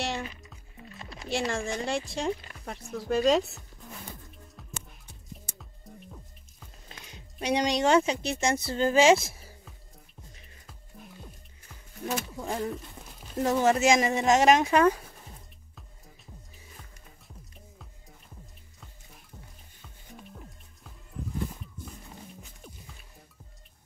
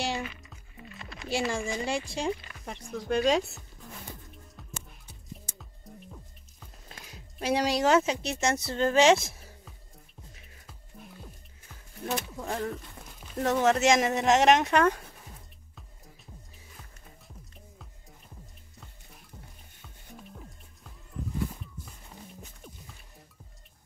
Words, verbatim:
llena de leche para sus bebés. Bueno amigos, aquí están sus bebés, los, los guardianes de la granja.